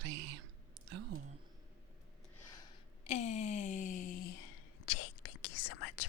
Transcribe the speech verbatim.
Damn. Oh. Hey, Jake, thank you so much